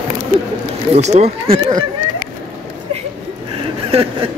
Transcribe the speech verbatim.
Gostou?